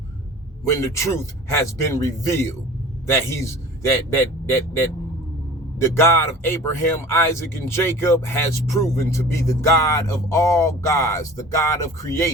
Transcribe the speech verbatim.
when the truth has been revealed that he's that that that that the God of Abraham, Isaac, and Jacob has proven to be the God of all gods, the God of creation.